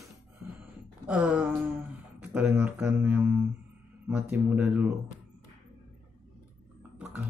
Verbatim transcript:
Uh, kita dengarkan yang Mati Muda dulu. Apakah